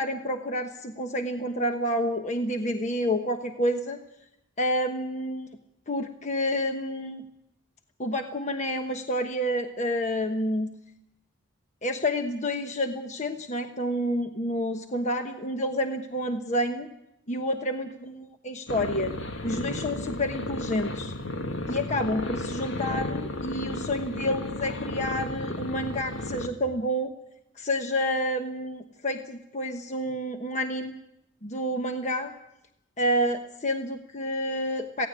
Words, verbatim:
procurar se conseguem encontrar lá o, em D V D ou qualquer coisa, um, porque um, o Bakuman é uma história... Um, é a história de dois adolescentes, não é? Que estão no secundário. Um deles é muito bom a desenho e o outro é muito bom em história. Os dois são super inteligentes e acabam por se juntar, e o sonho deles é criar um mangá que seja tão bom que seja hum, feito depois um, um anime do mangá, uh, sendo que... Pá,